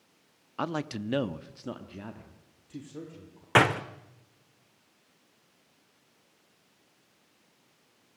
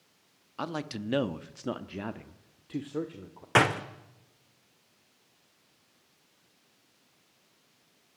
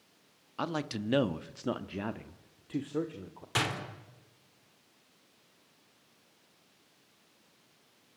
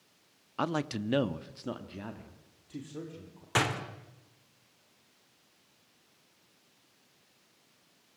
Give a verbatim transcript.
I'd like to know if it's not jabbing. Too searching.